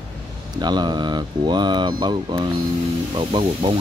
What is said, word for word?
Đó là của báo báo báo Quận Bông.